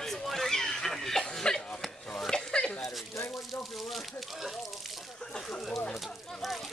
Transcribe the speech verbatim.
Battery.